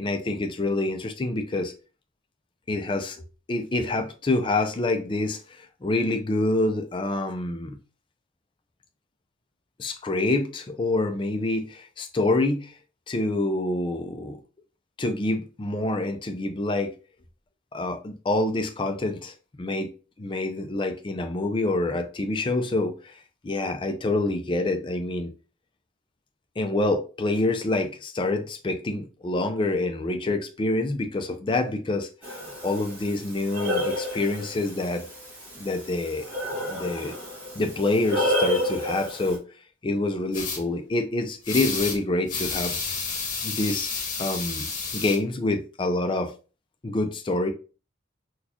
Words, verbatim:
and I think it's really interesting because it has it, it have to has like this really good um script or maybe story to to give more and to give like uh, all this content made made like in a movie or a T V show. So yeah, I totally get it. I mean, and well, players like started expecting longer and richer experience because of that, because all of these new experiences that that the the the players started to have. So it was really cool. It is it is really great to have these um games with a lot of good story.